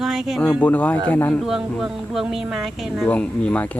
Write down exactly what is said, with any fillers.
น้อยแค่นั้นบุญก็ให้แค่นั้นดวงดวงดวงมีมาแค่นั้นดวงมีมาแค่